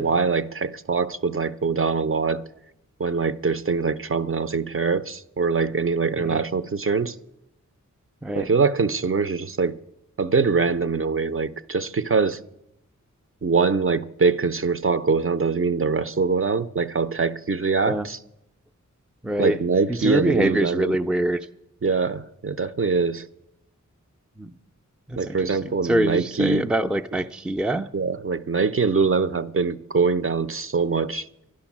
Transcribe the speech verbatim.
why like tech stocks would like go down a lot when like there's things like Trump announcing tariffs or like any like international concerns. Right. I feel like consumers are just like a bit random in a way. Like just because one like big consumer stock goes down doesn't mean the rest will go down. Like how tech usually acts. Yeah. Right. Like Nike consumer behavior is really weird. Yeah, it definitely is. That's like for example, Sorry, Nike. Did you say about like IKEA? Yeah, like Nike and Lululemon have been going down so much